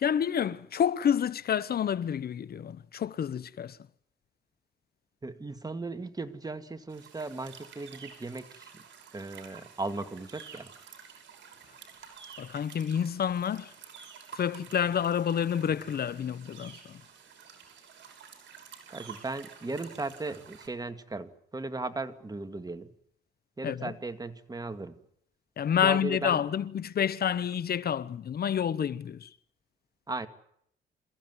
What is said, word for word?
Yani bilmiyorum. Çok hızlı çıkarsan olabilir gibi geliyor bana. Çok hızlı çıkarsan. İnsanların ilk yapacağı şey sonuçta marketlere gidip yemek e, almak olacak ya. Bak kankim, insanlar trafiklerde arabalarını bırakırlar bir noktadan sonra. Kardeşim ben yarım saatte şeyden çıkarım. Böyle bir haber duyuldu diyelim. Yarım evet. saatte evden çıkmaya hazırım. Yani mermileri ben... aldım. üç beş tane yiyecek aldım yanıma. Yoldayım diyorsun. Aynen.